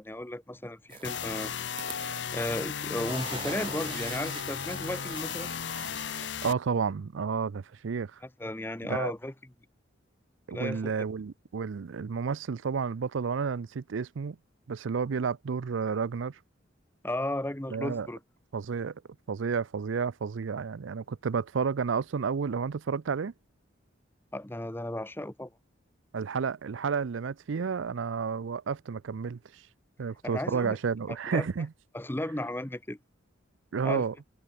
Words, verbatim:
يعني اقول لك مثلا في فيلم آه آه، ومسلسلات برضه، يعني عارف انت سمعت فايكنج مثلا؟ اه طبعا، اه ده فشيخ. مثلا يعني ده اه فايكنج لا وال... يفوتك. وال... والممثل طبعا البطل، وانا نسيت اسمه، بس اللي هو بيلعب دور راجنر. اه راجنر ده لوثبروك. فظيع فظيع فظيع فظيع يعني. انا كنت بتفرج، انا اصلا اول، هو انت اتفرجت عليه؟ آه، ده انا ده انا بعشقه طبعا. الحلقة الحلقة اللي مات فيها انا وقفت ما كملتش، يعني كنت انا عايز بتفرج اقول لك عشانه. اغلبنا اغلبنا عملنا كده. عارف اه انت